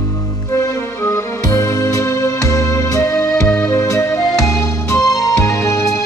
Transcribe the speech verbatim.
(no speech)